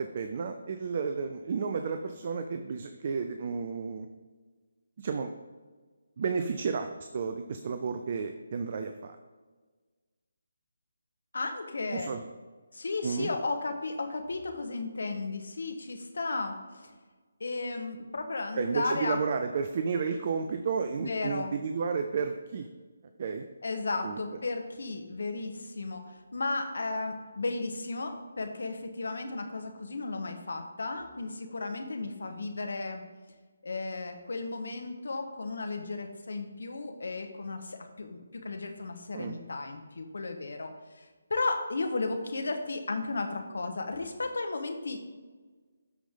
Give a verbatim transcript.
penna il, il nome della persona che, che diciamo, beneficerà questo, di questo lavoro che, che andrai a fare. Anche? So. Sì, mm. sì, ho, capi ho capito cosa intendi, sì, ci sta. E, proprio cioè, invece di a... lavorare per finire il compito, in, individuare per chi. Okay. Esatto, Dunque. per chi, verissimo, ma eh, bellissimo, perché effettivamente una cosa così non l'ho mai fatta, quindi sicuramente mi fa vivere eh, quel momento con una leggerezza in più e con una più, più che leggerezza, una serenità in più, quello è vero. Però io volevo chiederti anche un'altra cosa, rispetto ai momenti